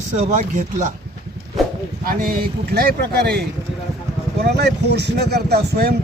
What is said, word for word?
सहभाग घेतला आणि कुठल्याही प्रकारे कोणालाही फोर्स न करता स्वयं